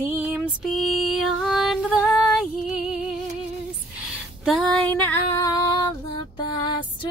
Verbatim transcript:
Seems beyond the years, thine alabaster